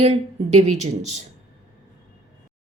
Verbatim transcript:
divisions.